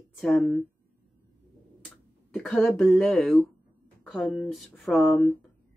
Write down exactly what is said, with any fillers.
Um, the colour blue comes from